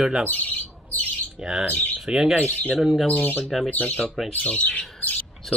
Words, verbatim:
lang. Yan. So yan guys, ganun ang paggamit ng torque wrench. So, so